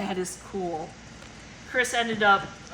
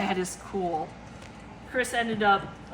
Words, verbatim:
That is cool. Chris ended up